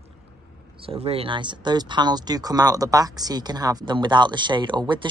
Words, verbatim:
So really nice. Those panels do come out at the back, so you can have them without the shade or with the